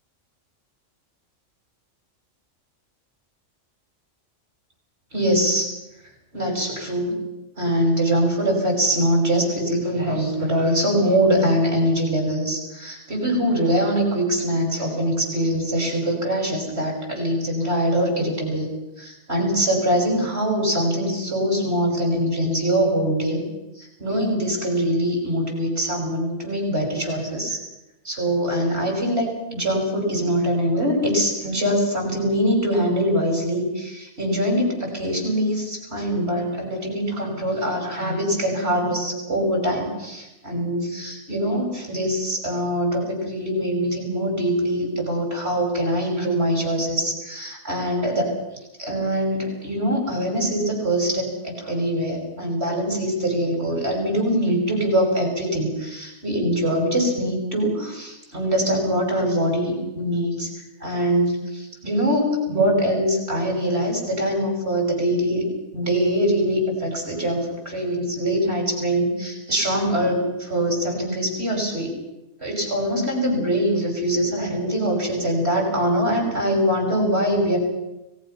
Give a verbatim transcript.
Yes, that's true. And the junk food affects not just physical health but also mood and energy levels. People who rely on a quick snacks often experience the sugar crashes that leave them tired or irritable. And it's surprising how something so small can influence your whole day. Knowing this can really motivate someone to make better choices. So, and I feel like junk food is not an enemy, it's just something we need to handle wisely. Enjoying it occasionally is fine, but letting it control our habits can harm us over time. And you know, this uh, topic really made me think more deeply about how can I improve my choices. And the and you know, awareness is the first step at anywhere, and balance is the real goal. And we don't need to give up everything we enjoy. We just need to understand what our body needs. And you know what else I realized? The time of uh, the daily day really affects the junk food cravings. Late nights bring a strong urge for something crispy or sweet. It's almost like the brain refuses our healthy options at that hour, and I wonder why we are